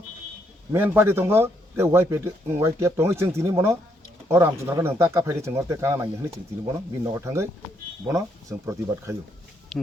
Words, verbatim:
เมนปาร์ตี้ตรงเขาเดี๋ยวไว้เป็ดไว้เก็บตรงนี้จึงทีนี้บ่เนาะอรามสุดท้ายก็หนึ่งตากับไฟที่จึงเอาแต่การนั่งอย่างนี้จึงทีนี้บ่เนาะบินนอกทางเอ้ยบ่เนาะซึ่งปฏิบัติขยุ